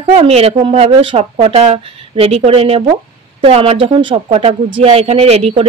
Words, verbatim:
দেখো আমি এরকম ভাবে সবকটা রেডি করে নেব। তো আমার যখন সবকটা গুজিয়া এখানে রেডি করে